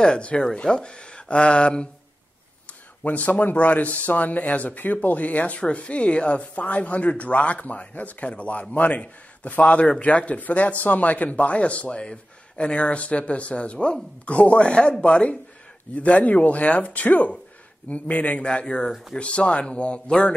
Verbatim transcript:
Heads. Here we go. Um, when someone brought his son as a pupil, he asked for a fee of five hundred drachmae. That's kind of a lot of money. The father objected. For that sum, I can buy a slave. And Aristippus says, well, go ahead, buddy. Then you will have two, meaning that your, your son won't learn